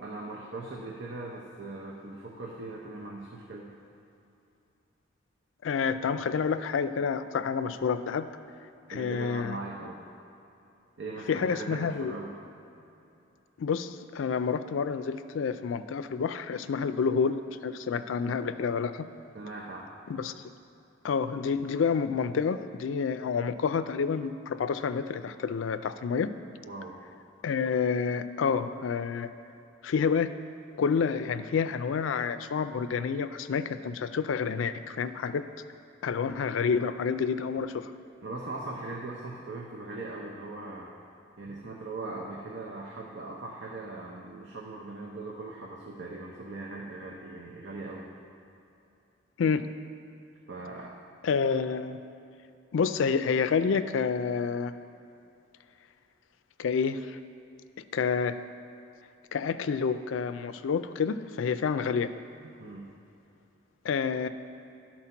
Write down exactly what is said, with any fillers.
انا ما رحتهاش قبل كده بس آه، بفكر فيها كمان، ما عنديش مشكله. آه، تمام، خليني اقول لك حاجه كده، اكتر حاجه مشهوره في دهب. قول لي بقى، انا آه، معاك اهو. ايه في مثلا حاجه الحاجات اسمها المشهوره ال- قوي؟ بص، انا لما رحت مره نزلت في منطقه في البحر اسمها البلو هول، مش عارف سمعت عنها قبل كده ولا لا. سمعت عنها. بس اه دي دي بقى منطقه، دي عمقها تقريبا اربعتاشر متر تحت ال- تحت الميه. واو. اه اه آه، فيها بقى كل يعني فيها انواع شعاب مرجانيه واسماك انت مش هتشوفها غير هناك، فاهم؟ حاجات الوانها غريبه وحاجات جديده اول مره اشوفها. انا بسمع اصلا الحاجات دي اصلا في الطبيعه بتبقى غاليه قوي، اللي هو يعني سمعت اللي هو قبل كده حد قطع حاجه من الشعاب المرجانيه والجو ده كله، حبسوه تقريبا بسبب ان هي غاليه غالية- يعني غاليه قوي. امم ف آه بص، هي هي غاليه ك كايه ك كاكل وكمواصلات وكده، فهي فعلا غاليه. مم. آه